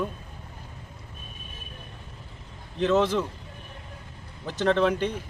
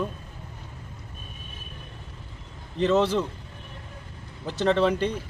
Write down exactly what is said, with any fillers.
ఈరోజు వచ్చినటువంటి